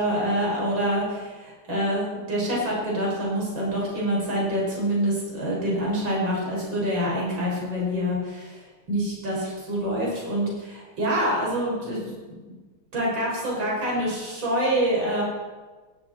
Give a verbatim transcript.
äh, oder äh, der Chef hat gedacht, da muss dann doch jemand sein, der zumindest äh, den Anschein macht, als würde er eingreifen, wenn hier nicht das so läuft. Und ja, also da gab es so gar keine Scheu, äh,